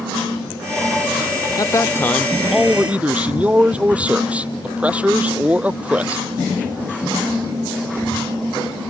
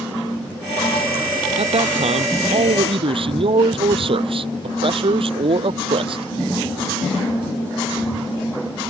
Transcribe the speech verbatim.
At that time, all were either seigneurs or serfs, oppressors or oppressed.